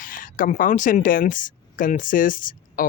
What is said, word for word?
Compound sentence consists